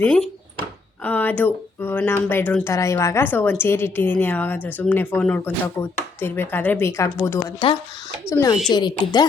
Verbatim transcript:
ಅದು ನಮ್ಮ ಬೆಡ್ರೂಮ್ ಥರ ಇವಾಗ. ಸೊ ಒಂದು ಚೇರ್ ಇಟ್ಟಿದ್ದೀನಿ, ಯಾವಾಗಾದರೂ ಸುಮ್ಮನೆ ಫೋನ್ ನೋಡ್ಕೊತ ಕೂತಿರ್ಬೇಕಾದ್ರೆ ಬೇಕಾಗ್ಬೋದು ಅಂತ ಸುಮ್ಮನೆ ಒಂದು ಚೇರ್ ಇಟ್ಟಿದ್ದೆ.